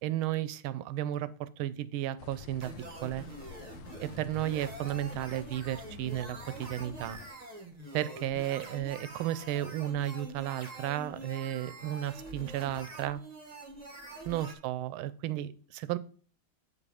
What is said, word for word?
e noi siamo abbiamo un rapporto idilliaco sin da piccole e per noi è fondamentale viverci nella quotidianità, perché, ehm, è come se una aiuta l'altra, e una spinge l'altra, non so, ehm, quindi secon